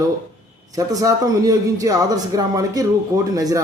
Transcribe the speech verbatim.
శత శాతం వినియోగించే ఆదర్శ గ్రామానికి రూ కోటి నజరా.